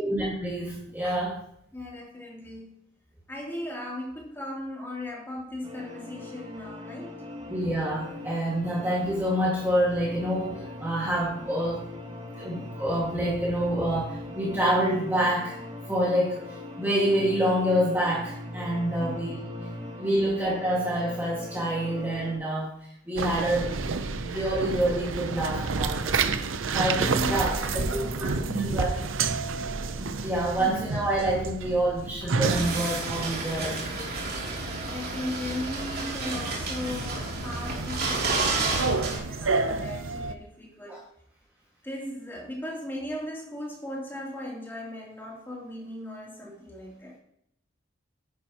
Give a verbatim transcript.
in that place. Yeah. Yeah, definitely. I think uh, we could come or wrap up this conversation now, right? Yeah, and uh, thank you so much for like you know uh, have uh, uh, like you know uh, we traveled back for like very very long years back, and uh, we we look at ourselves as child, and uh, we had a really really good laugh last time. So I think yeah, the good thing that yeah, once in a while I think we all should remember how we were. Definitely. We can also ask each other Four, uh, seven. that if we could. This because many of the school sports are for enjoyment, not for winning or something like that.